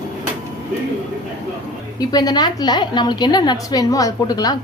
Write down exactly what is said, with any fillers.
இப்போ இந்த நேரத்தில் நம்மளுக்கு என்ன நட்ஸ் வேணுமோ அதை போட்டுக்கலாம்.